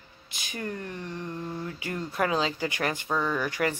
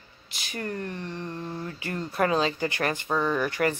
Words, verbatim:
to do kind of like the transfer or trans